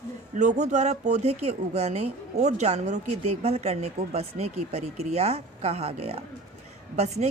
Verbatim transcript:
लोगों द्वारा पौधे के उगाने और जानवरों की देखभाल करने को बसने की प्रक्रिया कहा गया। बसने